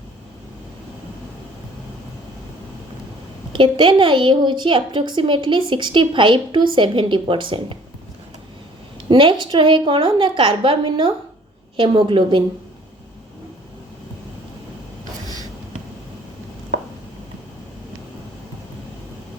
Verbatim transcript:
केते ना ये होची approximately sixty five to seventy percent. Next रहे कौन ना कार्बामिनो हेमोग्लोबिन।